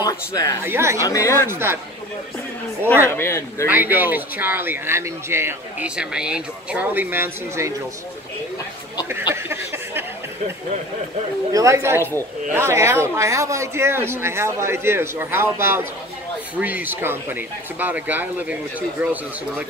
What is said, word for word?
Watch that. Uh, yeah, you I'm in. Watch that. Or, I'm in. There my you go. My name is Charlie, and I'm in jail. These are my angels. Charlie Manson's Angels. You like That's that? Awful. That's no, I awful. have, I have ideas. I have ideas. Or how about Freeze Company? It's about a guy living with two girls and some liquor.